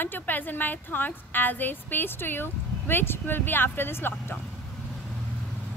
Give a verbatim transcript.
I want to present my thoughts as a speech to you, which will be after this lockdown.